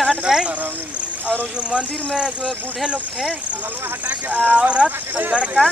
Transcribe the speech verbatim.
हट गए और जो मंदिर में जो बूढ़े लोग थे, औरत लड़का